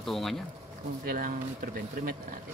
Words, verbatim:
tungan niya kung kailangan i-prevent, prevent natin.